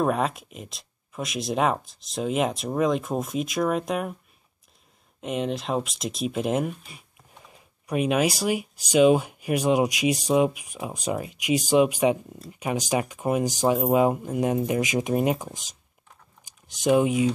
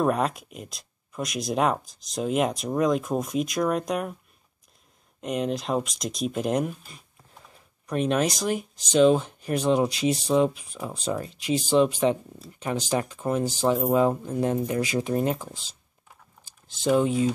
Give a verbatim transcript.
rack, it pushes it out. So yeah, it's a really cool feature right there, and it helps to keep it in pretty nicely. So here's a little cheese slopes. Oh, sorry, cheese slopes that kind of stack the coins slightly well, and then there's your three nickels. So you